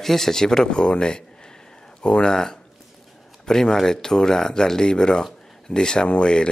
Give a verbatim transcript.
La Chiesa ci propone una prima lettura dal libro di Samuele.